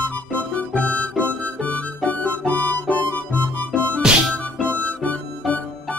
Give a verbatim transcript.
(no speech)